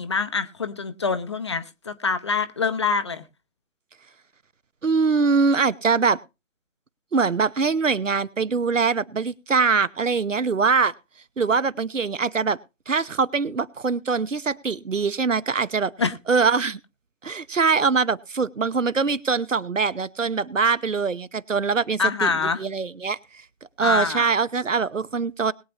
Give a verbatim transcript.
มีบ้างอะคนจนๆพวกเนี้ยสตาร์ตแรกเริ่มแรกเลยอืมอาจจะแบบเหมือนแบบให้หน่วยงานไปดูแลแบบบริจาคอะไรอย่างเงี้ยหรือว่าหรือว่าแบบบางทีอย่างเงี้ยอาจจะแบบถ้าเขาเป็นแบบคนจนที่สติดีใช่ไหมก็อาจจะแบบเออใช่เอามาแบบฝึกบางคนมันก็มีจนสองแบบนะจนแบบบ้าไปเลยอย่างเงี้ยกับจนแล้วแบบยังสติอะฮะดีอะไรอย่างเงี้ยกเอออาใช่อ้อก็จะเอาแบบเออคนจน